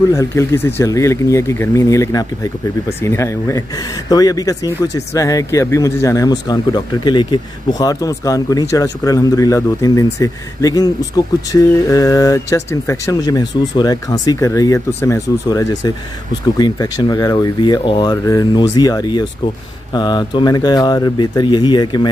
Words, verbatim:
Full हल्की हल्की सी चल रही है, लेकिन यह है कि गर्मी नहीं है, लेकिन आपके भाई को फिर भी पसीने आए हुए हैं। तो भाई अभी का सीन कुछ इस तरह है कि अभी मुझे जाना है मुस्कान को डॉक्टर के लेके। बुखार तो मुस्कान को नहीं चढ़ा शुक्र अल्हम्दुलिल्लाह दो तीन दिन से, लेकिन उसको कुछ चेस्ट इन्फेक्शन मुझे महसूस हो रहा है, खांसी कर रही है तो उससे महसूस हो रहा है जैसे उसको कोई इन्फेक्शन वगैरह हुई हुई है और नोज़ी आ रही है उसको। आ, तो मैंने कहा यार बेहतर यही है कि मैं